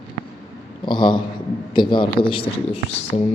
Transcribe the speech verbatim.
Aha, deve arkadaşlar, görüşürüz.